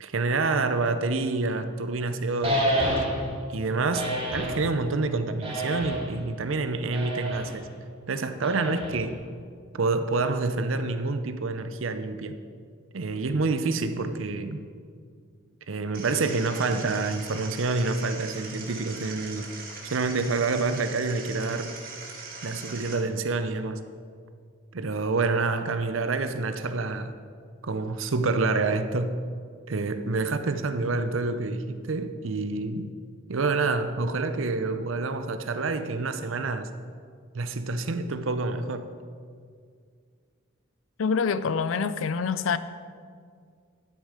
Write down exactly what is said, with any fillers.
generar baterías, turbinas eólicas y demás, también genera un montón de contaminación y, y también em- emiten gases. Entonces, hasta ahora no es que po- podamos defender ningún tipo de energía limpia. Eh, y es muy difícil porque eh, me parece que no falta información y no falta científicos en el mundo. Solamente falta falta que alguien le quiera dar la suficiente atención y demás. Pero bueno, nada, Cami, la verdad que es una charla como súper larga esto. Eh, me dejas pensando igual en todo lo que dijiste y, y bueno, nada, ojalá que volvamos a charlar y que en unas semanas la situación esté un poco mejor. Yo creo que por lo menos que en unos años